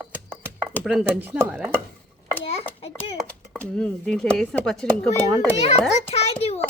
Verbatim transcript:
ఎప్పుడైనా దంచినావారా? దీంట్లో వేసిన పచ్చడి ఇంకా బాగుంటుంది కదా.